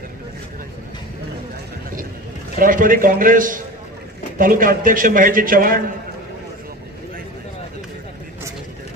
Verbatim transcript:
राष्ट्रवादी काँग्रेस तालुका अध्यक्ष महेशजी चव्हाण,